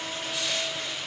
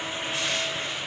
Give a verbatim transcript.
(no speech)